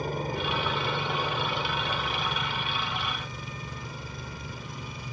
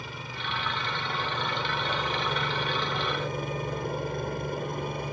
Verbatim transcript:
(no speech)